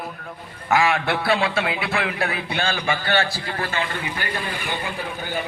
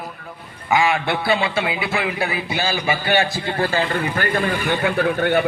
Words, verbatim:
ఆ డొక్క మొత్తం ఎండిపోయి ఉంటది, పిల్లలు బక్కగా చిక్కిపోతూ ఉంటారు, విపరీతమైన కోపంతో ఉంటారు కాబట్టి